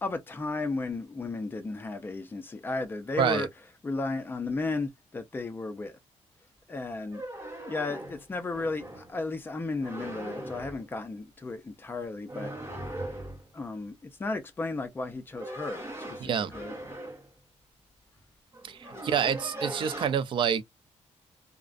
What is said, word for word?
of a time when women didn't have agency either. They right. were reliant on the men that they were with. And yeah, it's never really, at least I'm in the middle of it, so I haven't gotten to it entirely, but um, it's not explained like why he chose her. Yeah. Yeah, it's it's just kind of like